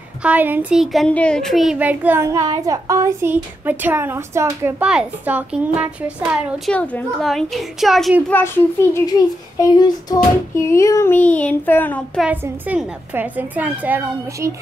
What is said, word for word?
Hide and seek under the tree, red glowing eyes are all I see. Maternal stalker by the stalking match, recital children blowing. Charge you, brush you, feed your trees. Hey, who's the toy? Here you and me, infernal presence in the present unsettled machine.